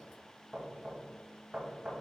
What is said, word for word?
(no speech)